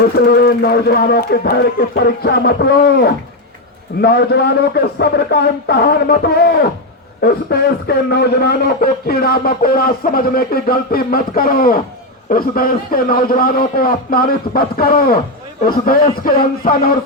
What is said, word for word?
इसलिए नौजवानों के धैर्य की परीक्षा मत लो, नौजवानों के सब्र का इम्तिहान मत लो। इस देश के नौजवानों को कीड़ा मकोड़ा समझने की गलती मत करो। इस देश के नौजवानों को अपमानित मत करो। इस देश के अनशन और